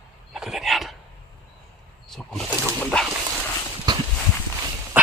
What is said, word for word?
Nakaganyan. So punta tayo doon banda.